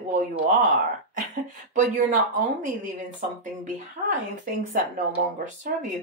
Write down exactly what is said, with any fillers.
Well, you are, but you're not only leaving something behind, things that no longer serve you,